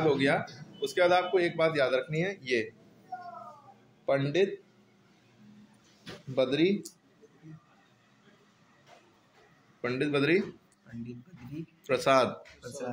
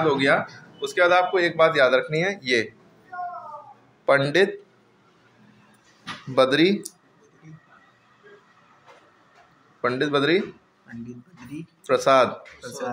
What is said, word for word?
हो गया। उसके बाद आपको एक बात याद रखनी है, ये पंडित बद्री पंडित बद्री पंडित बद्री प्रसाद